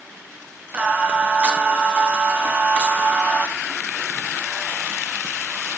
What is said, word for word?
(no speech)